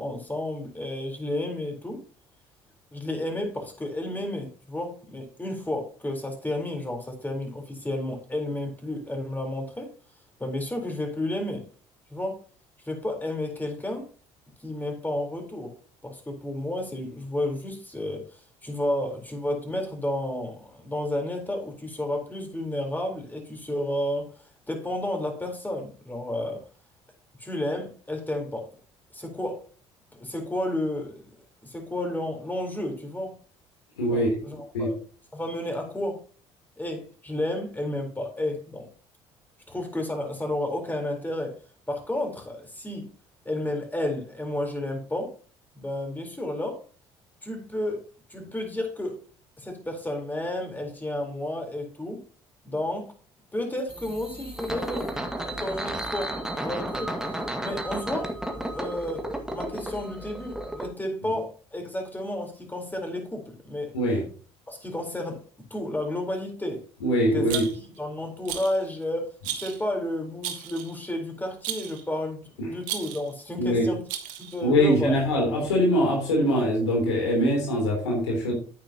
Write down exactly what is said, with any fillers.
ensemble et je l'ai aimée et tout. Je l'ai aimée parce qu'elle m'aimait, tu vois. Mais une fois que ça se termine, genre ça se termine officiellement, elle m'aime plus, elle me l'a montré, ben bien sûr que je vais plus l'aimer, tu vois. Je vais pas aimer quelqu'un qui m'aime pas en retour. Parce que pour moi, c'est, je vois juste, euh, tu vas, tu vas te mettre dans, dans un état où tu seras plus vulnérable et tu seras dépendant de la personne. Genre, euh, tu l'aimes, elle t'aime pas. C'est quoi, c'est quoi le, c'est quoi l'en- l'enjeu, tu vois? Oui, Genre, euh, oui. ça va mener à quoi? Eh, je l'aime, elle m'aime pas. Eh, non. Je trouve que ça, n'a- ça n'aura aucun intérêt. Par contre, si elle m'aime elle et moi je l'aime pas, ben bien sûr là, tu peux, tu peux dire que cette personne m'aime, elle tient à moi et tout. Donc, peut-être que moi aussi je vais l'aimer. Encore une fois, tu vois un truc. Mais en soi, euh, ma question du début n'était pas exactement en ce qui concerne les couples, mais Oui, en ce qui concerne tout, la globalité, oui, tes oui. amis, ton entourage, euh, c'est pas le bouche, le boucher du quartier, je parle de tout, donc c'est une question Oui, de oui, globale. général, absolument, absolument. Donc, aimer sans attendre quelque chose